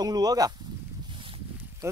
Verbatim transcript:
Lúa cả. Nó